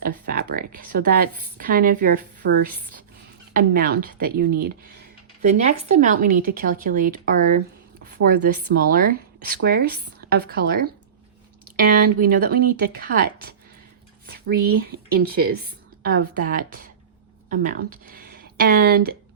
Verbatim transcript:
of fabric. So that's kind of your first amount that you need. The next amount we need to calculate are for the smaller squares of color. And we know that we need to cut three inches of that amount. And